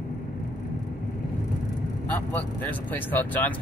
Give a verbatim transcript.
Oh, look, there's a place called John's